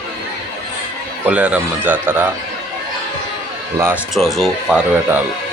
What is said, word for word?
పోలేరమ్మ జాతర లాస్ట్ రోజు పార్వేటాలు